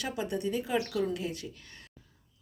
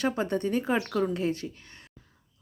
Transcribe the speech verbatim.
अशा पद्धतीने कट करून घ्यायची.